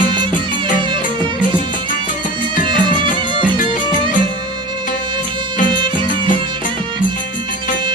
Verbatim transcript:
(no speech)